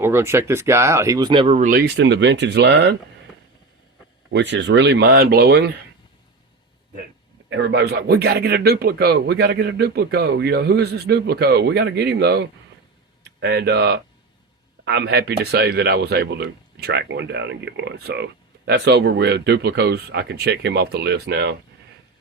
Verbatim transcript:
we're going to check this guy out. He was never released in the vintage line, which is really mind-blowing. Everybody was like, we got to get a Duplico. We got to get a Duplico. You know, who is this Duplico? We got to get him, though. And uh, I'm happy to say that I was able to track one down and get one. So that's over with. Duplicos, I can check him off the list now.